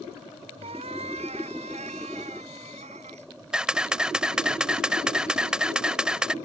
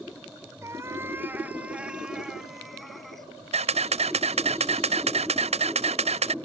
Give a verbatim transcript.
(no speech)